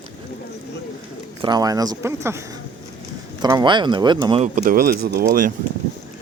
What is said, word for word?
Трамвайна зупинка. Трамваю не видно, ми подивились з задоволенням.